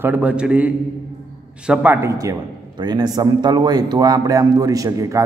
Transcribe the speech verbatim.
ખડબચડી સપાટી કહેવાય। તો એને સમતલ હોય તો આપણે આમ દોરી શકીએ।